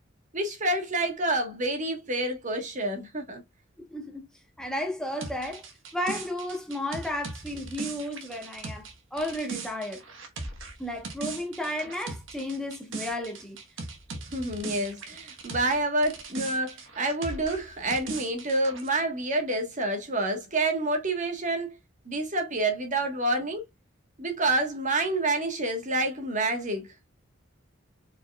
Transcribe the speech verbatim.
which felt like a very fair question. And I saw that why do small taps feel huge when I am already tired? Like proving tiredness changes reality. Yes, by our, uh, I would uh, admit uh, my weirdest search was can motivation disappear without warning? Because mine vanishes like magic.